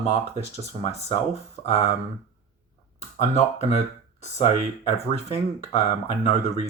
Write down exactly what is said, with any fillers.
mark this just for myself. Um, I'm not going to say everything. Um, I know the reason